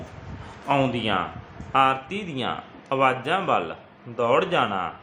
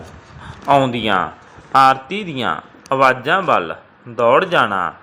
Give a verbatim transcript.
ਆਉਂਦੀਆਂ ਆਰਤੀ ਦੀਆਂ ਆਵਾਜ਼ਾਂ ਵੱਲ ਦੌੜ ਜਾਣਾ।